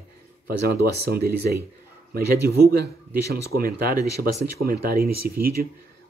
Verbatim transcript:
fazer uma doação deles aí. Mas já divulga, deixa nos comentários, deixa bastante comentário aí nesse vídeo.